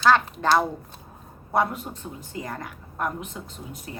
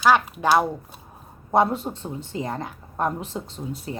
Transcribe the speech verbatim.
คาดเดาความรู้สึกสูญเสียน่ะความรู้สึกสูญเสีย